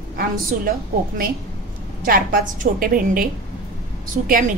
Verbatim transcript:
आमसुलं, कोकमे, चार पाच छोटे भेंडे, सुक्या मिरच्या,